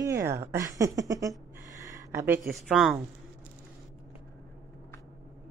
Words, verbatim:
Yeah. I bet you're strong.